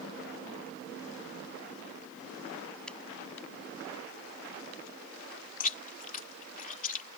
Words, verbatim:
(no speech)